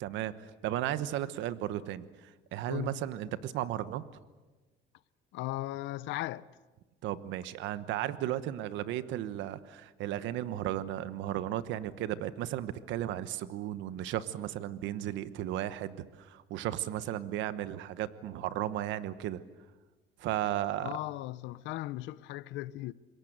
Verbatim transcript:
تمام. طب انا عايز اسالك سؤال برضو تاني. هل قول. مثلا انت بتسمع مهرجانات؟ آه ساعات. طب ماشي. انت عارف دلوقتي ان اغلبيه ال- الاغاني المهرجانات المهرجانات يعني وكده بقت مثلا بتتكلم عن السجون، وان شخص مثلا بينزل يقتل واحد، وشخص مثلا بيعمل حاجات محرمه يعني وكده. ف اه صراحة فعلا بشوف حاجات كده كتير.